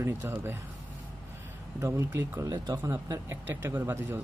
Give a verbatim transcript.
নিতে হবে। Double click করলে তখন আপনার একটা একটা করে বাতি